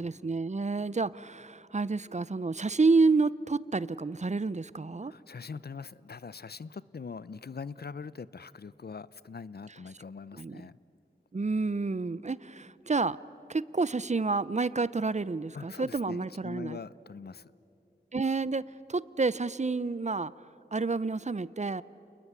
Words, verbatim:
ですね。じゃあ、あれですか、その写真の撮ったりとかもされるんですか？写真を撮ります。ただ写真撮っても肉眼に比べるとやっぱり迫力は少ないなと毎回思いま確かに。すね。うーん。え、じゃあ、結構写真は毎回撮られるんですあ、か？そそうですね。れともあんまり撮られない？いち、にまいは撮ります。ええ、で、撮って写真、まあ、アルバムに収めて